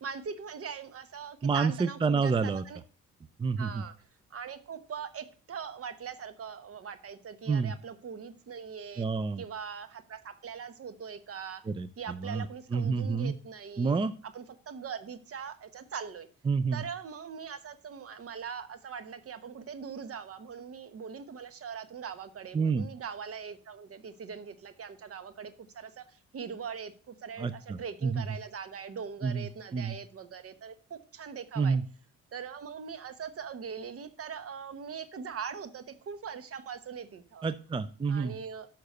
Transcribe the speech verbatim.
मानसिक म्हणजे असं की ताणतणाव मानसिक खूप तणाव जास्त झाला आला होता. आणि हं, हं, हं. हां. आणि खूप अ, एकटं वाटल्यासारखं वाटायचं, की अरे हं. आपलं कोणीच नाहीये हां. किंवा हा त्रास आपल्यालाच होतोय का? अरे की देवा! आपल्याला कोणी हं, हं, समजून हं. घेत नाही. मग? आपण फक्त गर्दीच्या ह्याच्यात चाललोय. हं, हं. तर अ, मग मी असंच म मला असं वाटलं, की आपण कुठेतरी दूर जावा. म्हणून मी बोलीन तुम्हाला शहरातून गावाकडे. म्हणून हं. मी गावाला यायचा म्हणजे डिसिजन घेतला, की आमच्या गावाकडे खूप सारं असं हिरवळ आहेत, खूप सारे असे अच्छा. हं, ट्रेकिंग हं, हं. करायला जागा आहे, हं, डोंगर हं. आहेत, नद्या हं. आहेत वगैरे. तर खूप छान हं, देखावा आहे. हं. तर अ, मग मी असंच अ, गेलेली तर अ, मी एक झाड होतं ते खूप वर्षापासून आहे तिथं अच्छा. हं, हं. आणि अ